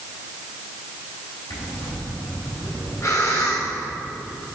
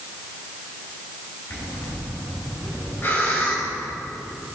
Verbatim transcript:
(no speech)